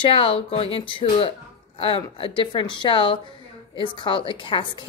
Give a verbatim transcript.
shell going into um, a different shell is called a cascade.